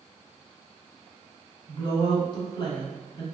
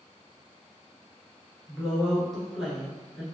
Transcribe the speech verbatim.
blow out the flame and